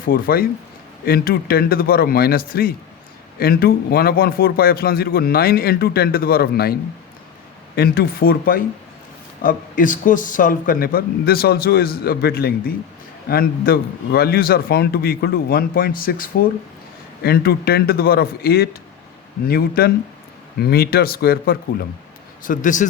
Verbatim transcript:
Four five into ten to the power of minus three into one upon four pi epsilon zero को nine into ten to the power of nine into four pi. अब इसको solve करने पर this also is a bit lengthy and the values are found to be equal to one point six four into ten to the power of eight Newton metre square पर coulomb. So this is